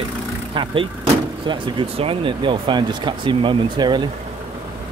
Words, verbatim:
happy, so that's a good sign, isn't it? The old fan just cuts in momentarily.